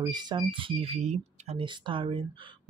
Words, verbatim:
Sun T V and is starring